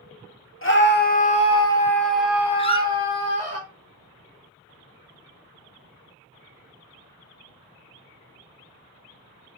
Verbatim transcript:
(no speech)